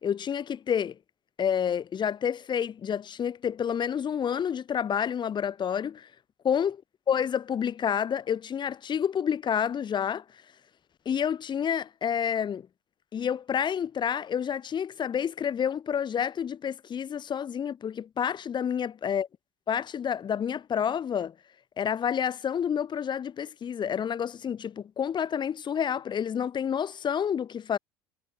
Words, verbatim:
Eu tinha que ter, eh, já ter feito já tinha que ter pelo menos um ano de trabalho em laboratório, com coisa publicada, eu tinha artigo publicado já, e eu tinha, eh, e eu pra entrar, eu já tinha que saber escrever um projeto de pesquisa sozinha, porque parte da minha, eh, parte da da minha prova era avaliação do meu projeto de pesquisa. Era um negócio, assim, tipo, completamente surreal, pra eles não têm noção do que fa